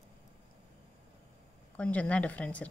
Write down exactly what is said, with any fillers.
கொஞ்சம் தான் டிஃப்ரென்ஸ் இருக்குது.